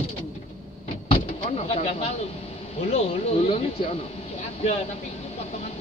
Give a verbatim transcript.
Ono. Hulu, hulu. Hulu ini cek ono. Ada, tapi itu potongan